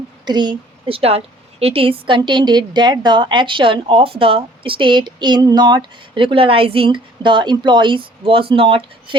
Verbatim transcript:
three, start. It is contended that the action of the state in not regularizing the employees was not fair.